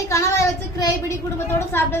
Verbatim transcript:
கனவாய் வச்சு கிரேபிடி குடும்பத்தோட சாப்பிட